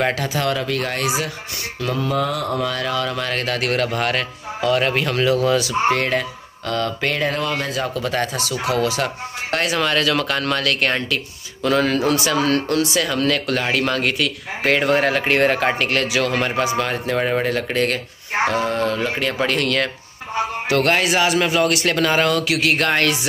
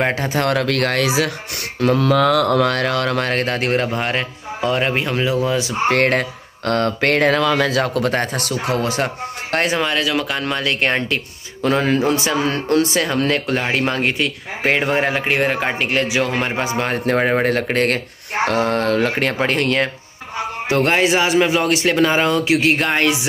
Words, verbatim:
बैठा था। और अभी गाइस मम्मा हमारा और हमारा दादी वगैरह बाहर है और अभी हम लोग पेड़ है आ, पेड़ है ना वहाँ मैंने जो आपको बताया था सूखा हुआ सा। गाइस हमारे जो मकान मालिक है आंटी उन्होंने उनसे हम, उनसे हमने कुल्हाड़ी मांगी थी पेड़ वगैरह लकड़ी वगैरह काटने के लिए, जो हमारे पास बाहर इतने बड़े बड़े लकड़ी के लकड़ियाँ पड़ी हुई हैं। तो गाइस आज मैं व्लॉग इसलिए बना रहा हूँ क्योंकि गाइस